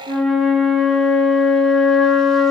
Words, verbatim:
(no speech)